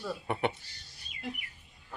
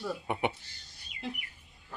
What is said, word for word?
Look.